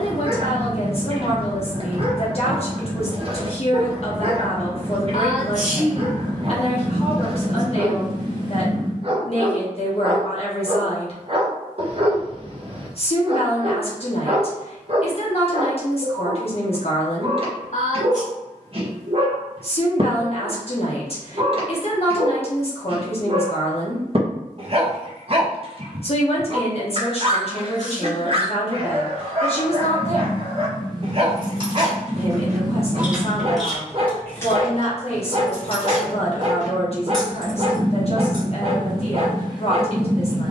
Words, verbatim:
One time again, so marvelously that doubt it was to hear of that battle for the great bloodshed, and their hauberks unnailed, that naked they were on every side. Soon Balin asked a knight, "Is there not a knight in this court whose name is Garland?" Soon Balin asked a knight, "Is there not a knight in this court whose name is Garland?" So he went in and searched from chamber to chamber and found her bed, but she was not there. Him in the quest of his found for in that place was part of the blood of our Lord Jesus Christ that Joseph and Arimathea brought into this land.